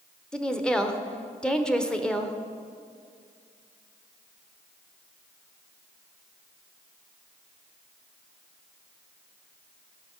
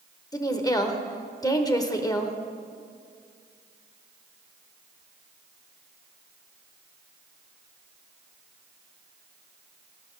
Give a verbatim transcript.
Sydney is ill, dangerously ill.